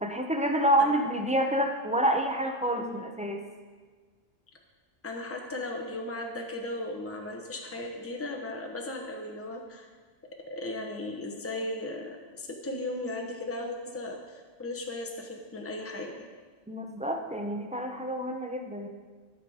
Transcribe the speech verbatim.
فتحسي بجد اللي هو عمرك بيضيع كده ولا اي حاجه خالص من الاساس. انا حتى لو اليوم عدى كده وما عملتش حاجة جديدة ب- بزعل قوي، اللي هو يعني ازاي سبت اليوم يعدي كده، عاوزة كل شوية استفيد من اي حاجة. بالظبط، يعني دي فعلا حاجه مهمه جدا.